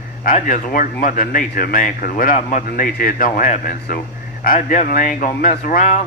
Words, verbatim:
I just work Mother Nature, man, because without Mother Nature, it don't happen. So I definitely ain't gonna mess around.